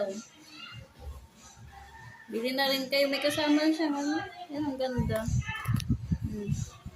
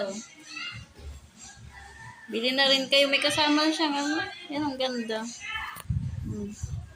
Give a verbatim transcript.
Bili na rin kayo. May kasama na siyang ano. Yan, ang ganda. Hmm.